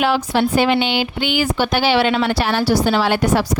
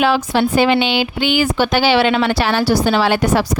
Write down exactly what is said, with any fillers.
Blogs one seven eight. Please కొత్తగా ఎవరైనా మన ఛానల్ చూస్తున్న వాళ్ళైతే సబ్స్క్రైబ్